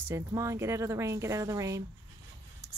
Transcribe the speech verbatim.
Come on, get out of the rain, get out of the rain.